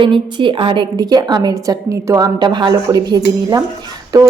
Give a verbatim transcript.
নিচ্ছি আর একদিকে আমের চাটনি। তো আমটা ভালো করে ভেজে নিলাম। তো